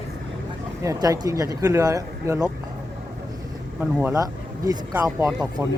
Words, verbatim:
เนี่ยใจจริงอยากจะขึ้นเรือเรือรบมันหัวละยี่สิบเก้าปอนด์ต่อคน